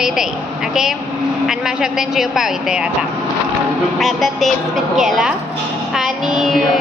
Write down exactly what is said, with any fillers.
येते ओके आणि माशाक तेंचे येवपा वयताय आता आतां तेच बीन केला आणि